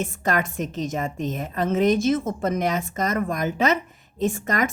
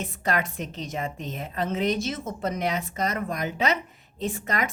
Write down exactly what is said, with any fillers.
Scott से की जाती है। अंग्रेजी उपन्यासकार वाल्टर स्कॉट